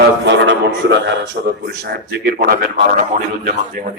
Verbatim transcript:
মাওলানা মনসুর আলী সদরপুরি সাহেব জিকির পড়াবেন মাওলানা মনিরুজ্জামান জিহাদি।